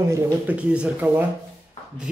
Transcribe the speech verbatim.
Вот такие зеркала.